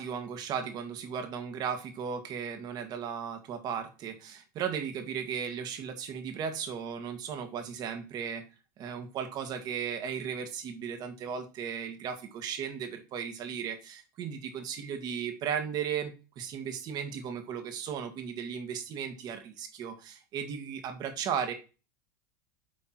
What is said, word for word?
o angosciati quando si guarda un grafico che non è dalla tua parte, però devi capire che le oscillazioni di prezzo non sono quasi sempre, ehm, un qualcosa che è irreversibile, tante volte il grafico scende per poi risalire. Quindi ti consiglio di prendere questi investimenti come quello che sono, quindi degli investimenti a rischio e di abbracciare